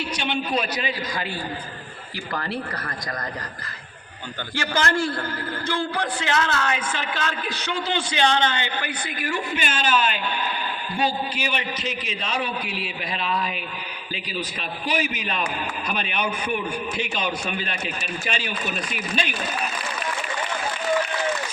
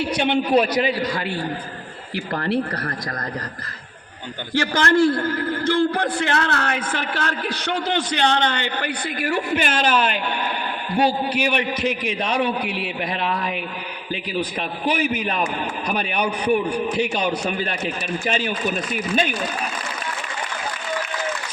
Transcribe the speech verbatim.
चमन को अचरज भारी, ये पानी कहाँ चला जाता है? ये पानी जो ऊपर से आ रहा है, सरकार के स्रोतों से आ रहा है, पैसे के रूप में आ रहा है, वो केवल ठेकेदारों के लिए बह रहा है, लेकिन उसका कोई भी लाभ हमारे आउटसोर्स ठेका और संविदा के कर्मचारियों को नसीब नहीं होता।